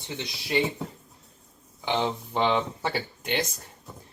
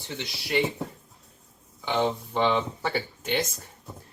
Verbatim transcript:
to the shape of uh, like a disc.